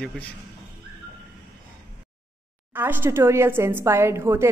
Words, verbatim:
ये कुछ आज ट्यूटोरियल्स इंस्पायर्ड होते